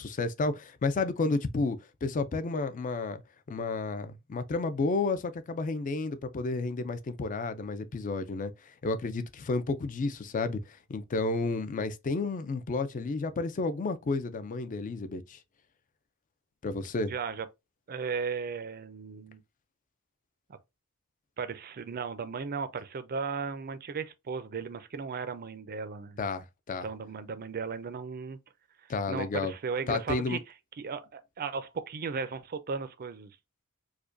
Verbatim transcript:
sucesso e tal, mas sabe quando, tipo, o pessoal pega uma, uma, uma, uma trama boa, só que acaba rendendo pra poder render mais temporada, mais episódio, né? Eu acredito que foi um pouco disso, sabe? Então, mas tem um, um plot ali, já apareceu alguma coisa da mãe da Elizabeth pra você? Já, já. É... Apareceu, não, da mãe não, apareceu da uma antiga esposa dele, mas que não era a mãe dela, né? Tá, Então, tá, da, ma- da mãe dela ainda não, tá, não legal. apareceu. É Tá engraçado tendo. que, que a- a- aos pouquinhos, né, vão soltando as coisas.